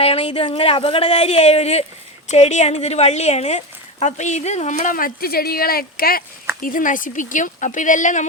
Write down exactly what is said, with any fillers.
കാരണം ഇത് ഭയങ്കര അപകടകാരിയായ ഒരു ചെടിയാണ്, ഇതൊരു വള്ളിയാണ്. അപ്പോൾ ഇത് നമ്മളെ മറ്റ് ചെടികളെയൊക്കെ ഇത് നശിപ്പിക്കും. അപ്പോൾ ഇതെല്ലാം നമ്മൾ